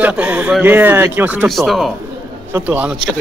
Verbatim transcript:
がとうございます。いやいや、来ました。ちょっと、ちょっとあの近く